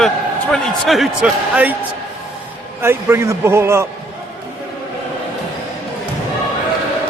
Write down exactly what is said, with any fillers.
twenty-two to eight. Eight bringing the ball up.